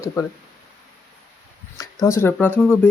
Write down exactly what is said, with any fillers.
হতে পারে। তাছাড়া প্রাথমিকভাবে